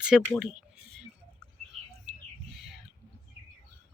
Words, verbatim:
যাচ্ছে বড়ি।